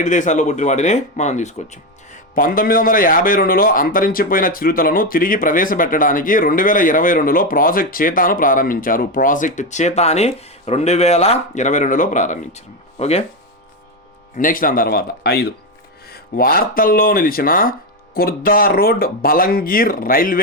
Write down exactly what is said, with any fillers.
దేశాల్లో పుట్టిన వాటిని మనం తీసుకొచ్చాం. పంతొమ్మిది వందల యాభై రెండులో అంతరించిపోయిన చిరుతలను తిరిగి ప్రవేశపెట్టడానికి రెండు వేల ఇరవై రెండులో ప్రాజెక్ట్ చేతాను ప్రారంభించారు. ప్రాజెక్ట్ చేతా అని రెండు వేల ఇరవై రెండులో ప్రారంభించారు. ఓకే, నెక్స్ట్ దాని తర్వాత ఐదు వార్తల్లో నిలిచిన కుర్దా రోడ్ బలంగీర్ రైల్వే